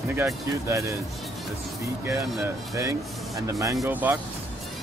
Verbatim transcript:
Look how cute that is. The speaker and the thing and the mango box.